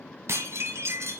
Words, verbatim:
(no speech)